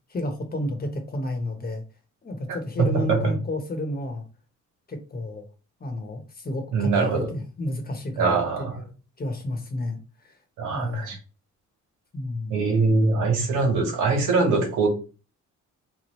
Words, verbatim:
日がほとんど出てこないので、やっぱちょっと昼間の観光するのは結構、あの、すごくなるほど。難しいかなっていう気はしますね。ああ、確かに。うん、えー、アイスランドですか。アイスランドってこう、